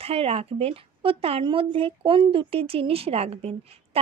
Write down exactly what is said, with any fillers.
কোথায় রাখবেন ও তার মধ্যে কোন দুটি জিনিস রাখবেন